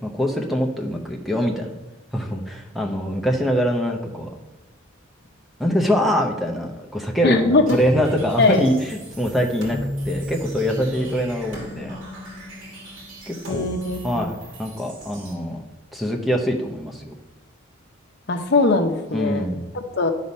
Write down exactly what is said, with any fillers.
まあ、こうするともっとうまくいくよみたいなあの昔ながらのなんかこうなんとかしまーみたいなこう叫ぶようなトレーナーとかあんまりもう最近いなくて、結構そういう優しいトレーナーが多くて結構はいなんかあの続きやすいと思いますよ。あ、そうなんですね。うん、ちょっと